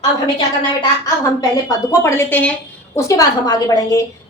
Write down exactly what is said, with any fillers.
अब हमें क्या करना है बेटा, अब हम पहले पद को पढ़ लेते हैं, उसके बाद हम आगे बढ़ेंगे।